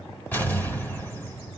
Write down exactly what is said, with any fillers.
(no speech)